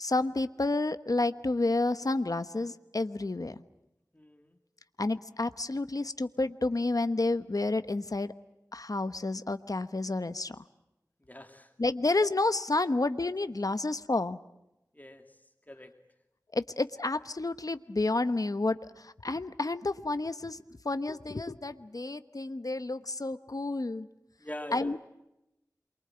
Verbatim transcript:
Some people like to wear sunglasses everywhere, Hmm. and it's absolutely stupid to me when they wear it inside houses or cafes or restaurants. Yeah. Like there is no sun. What do you need glasses for? Yes, correct. It's it's absolutely beyond me. What and and the funniest is, funniest thing is that they think they look so cool. Yeah, I yeah.